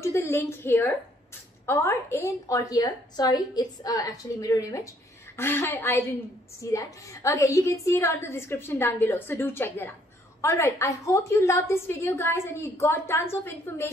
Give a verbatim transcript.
to the link here or in or here. Sorry, it's uh, actually mirror image. I, I didn't see that. Okay, you can see it on the description down below, so do check that out. Alright, I hope you loved this video guys and you got tons of information.